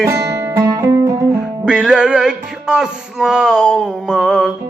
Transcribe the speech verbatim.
bilerek asla olmaz.